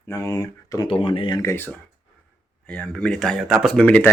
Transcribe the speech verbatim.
ng tungtungan. Ayan guys, oh. Ayan, bumili tayo. Tapos bumili tayo